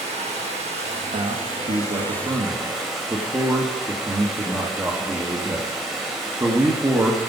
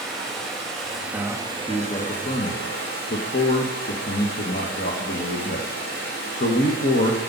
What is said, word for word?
Now, use like a furnace. The force is going to knock out the A Z. So we force